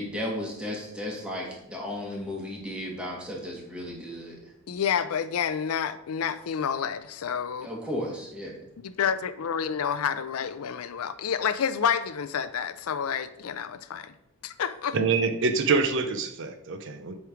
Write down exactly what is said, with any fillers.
That was that's that's like the only movie he did by himself that's really good. Yeah, but again, not not female led. So of course, yeah, he doesn't really know how to write women well. Yeah, like his wife even said that. So like, you know, it's fine. It's a George Lucas effect. Okay.